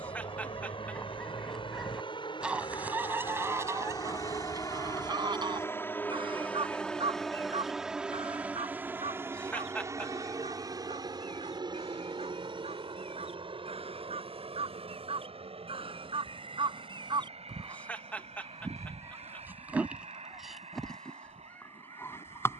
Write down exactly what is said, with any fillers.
(no speech)